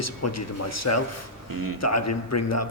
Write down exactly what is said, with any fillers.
disappointed in myself mm. that I didn't bring that